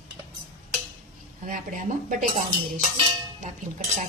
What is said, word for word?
હવે આપણે આમાં બટેકા ઉમેરીશું, બાફીને કટકા